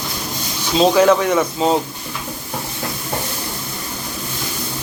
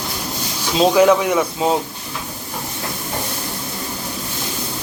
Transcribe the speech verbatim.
Smoke यायला पाहिजे त्याला, स्मोक.